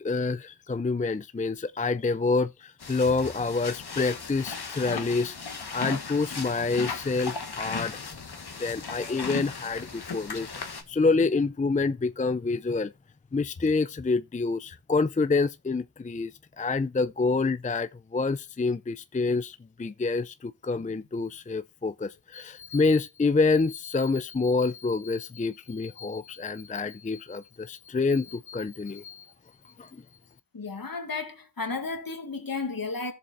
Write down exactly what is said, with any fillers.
uh, commitments means I devote long hours, practice rallies, and push myself hard than I even had before. Means slowly improvement become visual, mistakes reduce, confidence increased, and the goal that once seemed distant begins to come into safe focus. Means even some small progress gives me hopes, and that gives us the strength to continue. Yeah, that another thing we can realize